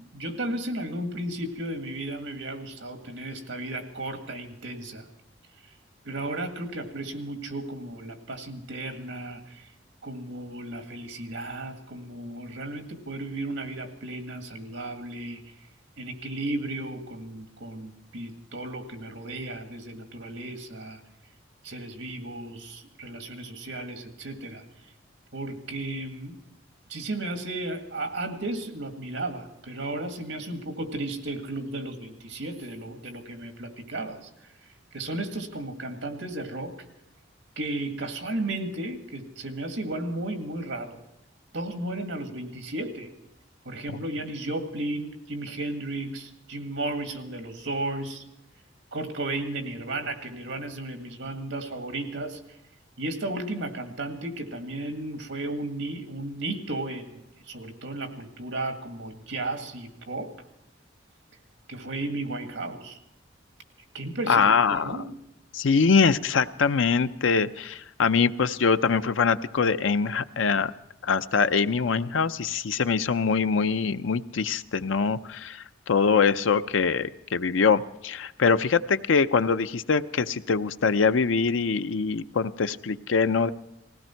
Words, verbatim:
Yo tal vez en algún principio de mi vida me hubiera gustado tener esta vida corta e intensa, pero ahora creo que aprecio mucho como la paz interna, como la felicidad, como realmente poder vivir una vida plena, saludable, en equilibrio con, con todo lo que me rodea, desde naturaleza, seres vivos, relaciones sociales, etcétera. Porque sí se me hace, antes lo admiraba, pero ahora se me hace un poco triste el club de los veintisiete, de lo, de lo que me platicabas, que son estos como cantantes de rock que casualmente, que se me hace igual muy, muy raro, todos mueren a los veintisiete. Por ejemplo, Janis Joplin, Jimi Hendrix, Jim Morrison de los Doors, Kurt Cobain de Nirvana, que Nirvana es una de mis bandas favoritas, y esta última cantante que también fue un, un hito, en, sobre todo en la cultura como jazz y pop, que fue Amy Winehouse. Qué impresionante, ah, ¿no? Sí, exactamente. A mí, pues yo también fui fanático de Amy, eh, hasta Amy Winehouse, y sí se me hizo muy, muy, muy triste, ¿no? Todo eso que, que vivió. Pero fíjate que cuando dijiste que si te gustaría vivir y, y cuando te expliqué, ¿no?